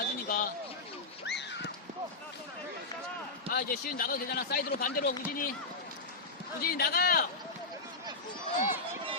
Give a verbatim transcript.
하준이가. 아 이제 시윤 나가도 되잖아. 사이드로 반대로 우진이. 우진이 나가.